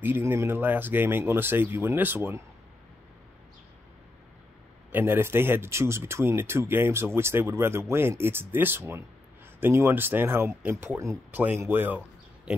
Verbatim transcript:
beating them in the last game ain't going to save you in this one. And that if they had to choose between the two games of which they would rather win, it's this one. Then you understand how important playing well